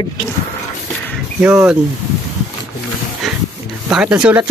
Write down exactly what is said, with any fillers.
Yun. Bakit ang sulat